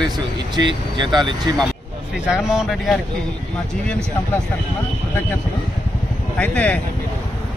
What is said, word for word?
ఇచ్చి జీతాలు ఇచ్చి మా శ్రీ జగన్మోహన్ రెడ్డి గారికి మా జీవీఎంసీ ఎంప్లాయీస్ తరఫున కృతజ్ఞతలు. అయితే